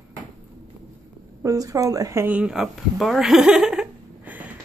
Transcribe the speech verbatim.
what is it called? A hanging up bar.